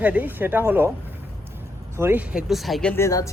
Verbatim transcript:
সেটা হলো সরি একটু সাইকেল দিয়ে যাচ্ছি